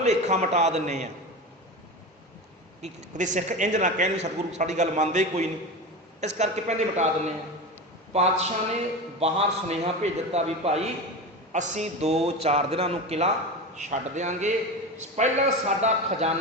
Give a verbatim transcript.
ਭੁਲੇਖਾ ਮਿਟਾ ਦਿੰਦੇ ਆ ਕਿ ਕਦੇ ਸਿੱਖ ਇੰਝ ਨਾ ਕਹਿਣ ਵੀ ਸਤਿਗੁਰੂ ਸਾਡੀ ਗੱਲ ਮੰਨਦੇ ਕੋਈ ਨਹੀਂ, ਇਸ ਕਰਕੇ ਪਹਿਲੇ ਮਿਟਾ ਦਿੰਦੇ ਆ। ਪਾਤਸ਼ਾਹ ਨੇ ਬਾਹਰ ਸੁਨੇਹਾ ਭੇਜ ਦਿੱਤਾ ਵੀ ਭਾਈ ਅਸੀਂ ਦੋ ਚਾਰ ਦਿਨਾਂ ਨੂੰ ਕਿਲ੍ਹਾ ਛੱਡ ਦਿਆਂਗੇ, ਪਹਿਲਾਂ ਸਾਡਾ ਖਜ਼ਾਨਾ